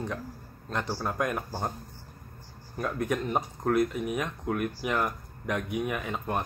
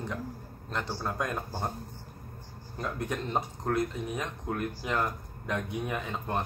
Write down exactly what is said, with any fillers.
nggak nggak tahu kenapa enak banget, nggak bikin enak kulit ininya, kulitnya dagingnya enak banget.